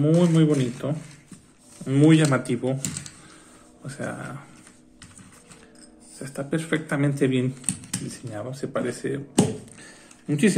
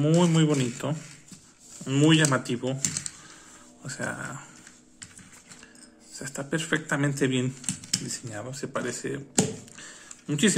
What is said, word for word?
Muy, muy bonito. Muy llamativo. O sea, o sea, está perfectamente bien diseñado. Se parece muchísimo.